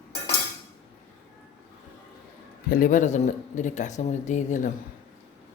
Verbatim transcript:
ফেলে বেড়ার জন্য দুটো কাঁচামরিচ দিয়ে দিলাম।